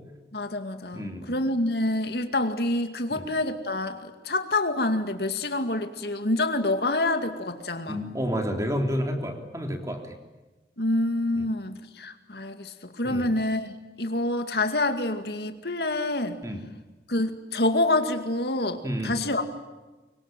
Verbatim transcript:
맞아, 맞아. 음, 그러면은 일단 우리 그것도 음, 해야겠다. 차 타고 가는데 몇 시간 걸릴지 운전을 너가 해야 될 것 같지 않아? 음. 어, 맞아. 내가 운전을 할 거야. 하면 될 것 같아. 음, 음, 알겠어. 음, 그러면은 이거 자세하게 우리 플랜 음, 그 적어가지고 다시 와. 음.